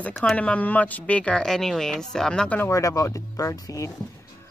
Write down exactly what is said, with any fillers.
The condom are much bigger anyway, so I'm not gonna worry about the bird feed.